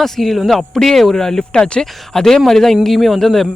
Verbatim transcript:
Serial வந்து அப்படியே ஒரு லிஃப்ட் ஆச்சு. அதே மாதிரி தான் இங்கேயுமே வந்து அந்த